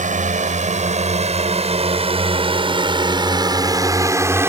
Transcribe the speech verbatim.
(no speech)